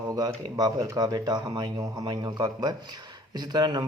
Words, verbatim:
होगा कि बाबर का बेटा हुमायूं, हुमायूं का अकबर। इसी तरह नंबर